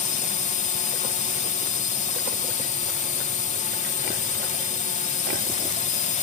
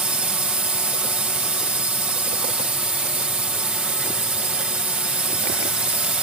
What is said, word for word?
(no speech)